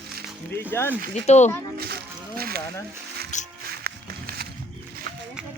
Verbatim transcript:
Hindi dyan. Dito. Ano, daanan?